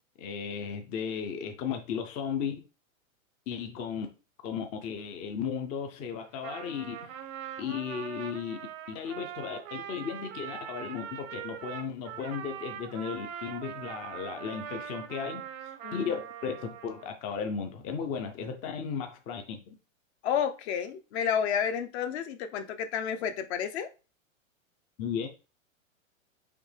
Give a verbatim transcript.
eh, de, es como estilo zombie y con como que el mundo se va a acabar y, y, y ahí pues, hay sobrevivientes y quieren acabar el mundo porque no pueden, no pueden de- de- detener el- la, la, la infección que hay y ya presos por acabar el mundo. Es muy buena, esa está en Max Prime. Ok, me la voy a ver entonces y te cuento qué tal me fue, ¿te parece? Muy bien.